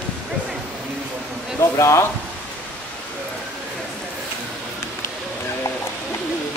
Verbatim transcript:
Dobra.